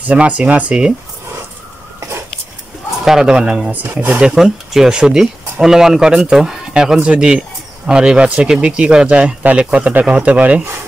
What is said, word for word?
মাছি মাছি কারা দেওয়ার নামে আছি। এই যে দেখুন প্রিয় সুদী, অনুমান করেন তো এখন যদি আমার এই বাচ্চাকে বিক্রি করা যায় তাহলে কত টাকা হতে পারে।